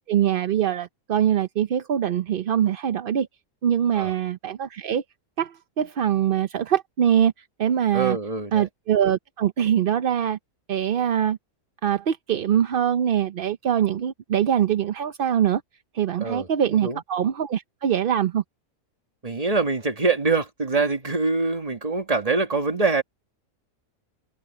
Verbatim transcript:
Tiền nhà bây giờ là coi như là chi phí cố định thì không thể thay đổi đi, nhưng Ờ. mà bạn có thể cắt cái phần mà sở thích nè, để mà, Ừ, ừ, ờ, đấy. chừa cái phần tiền đó ra để, a, à, tiết kiệm hơn nè, để cho những cái để dành cho những tháng sau nữa. Thì bạn thấy Ờ, cái việc cũng này có đúng. ổn hông nè? Có dễ làm hông? Mình nghĩ là mình thực hiện được, thực ra thì cứ mình cũng cảm thấy là có vấn đề.